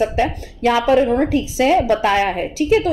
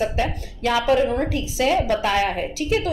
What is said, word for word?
सकता है, यहाँ पर इन्होंने ठीक से बताया है। ठीक है, तो